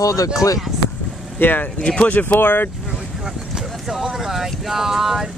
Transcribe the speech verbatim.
Hold the clip. Yeah, did you push it forward? Oh my God.